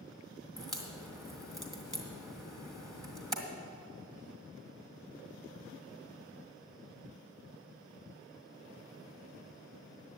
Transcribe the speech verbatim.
(no speech)